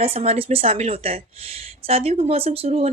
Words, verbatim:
सामान इसमें शामिल होता है। शादियों का मौसम शुरू होने